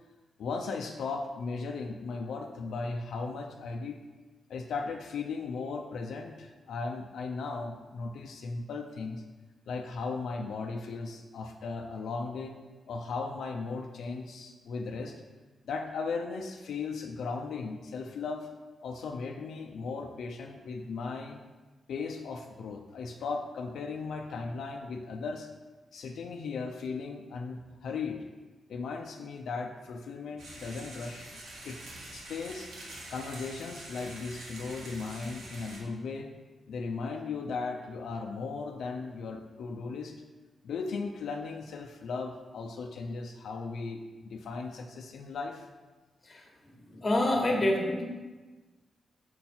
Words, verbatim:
Once I stopped measuring my worth by how much I did, I started feeling more present. I'm, I now notice simple things like how my body feels after a long day or how my mood changes with rest. That awareness feels grounding. Self love also made me more patient with my pace of growth. I stopped comparing my timeline with others. Sitting here feeling unhurried reminds me that fulfillment doesn't rush, it stays. Conversations like this slow the mind in a good way. They remind you that you are more than your to do list. Do you think learning self love also changes how we define success in life? Uh, I did